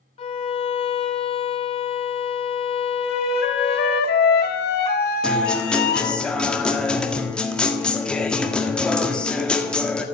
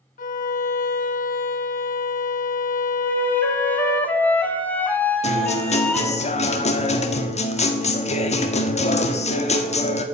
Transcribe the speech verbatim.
The sun getting closer.